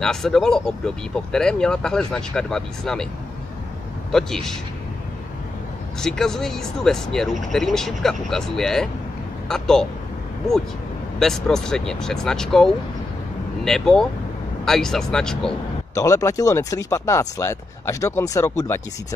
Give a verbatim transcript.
Následovalo období, po které měla tahle značka dva významy. Totiž přikazuje jízdu ve směru, kterým šipka ukazuje, a to buď bezprostředně před značkou, nebo až za značkou. Tohle platilo necelých patnáct let, až do konce roku dva tisíce